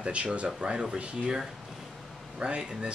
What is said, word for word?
that shows up right over here, right in this